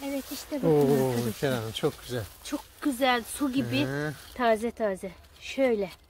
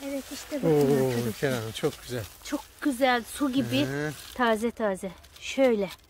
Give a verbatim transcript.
Evet işte bakın Oo, arkadaşlar. Kenan çok güzel. Çok güzel su gibi. He. Taze taze. Şöyle.